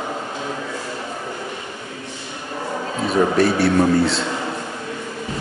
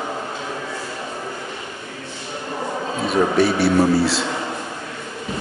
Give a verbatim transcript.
These are baby mummies.